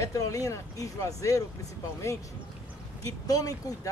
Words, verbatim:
Petrolina e Juazeiro, principalmente, que tomem cuidado.